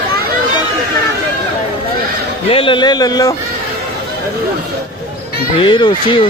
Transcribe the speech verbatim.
ले लो ले लो लो भीरू शिव